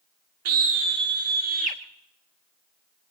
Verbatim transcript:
(no speech)